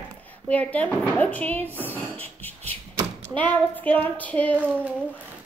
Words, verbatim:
We are done with emojis. Now let's get on to